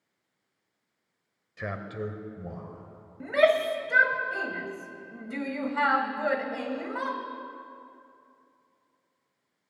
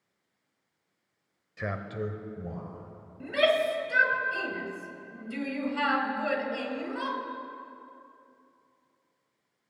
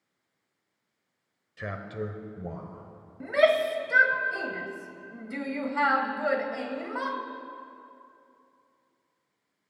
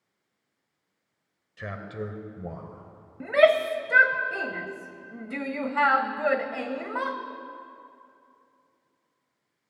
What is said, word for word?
Chapter one. Mister Penis, do you have good aim?